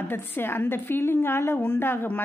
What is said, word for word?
அந்த அந்த ஃபீலிங்கால் உண்டாக